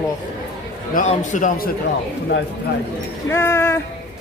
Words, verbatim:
Naar Amsterdam Centraal vanuit de trein. Nee.